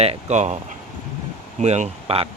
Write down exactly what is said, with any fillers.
และก็เมืองปาก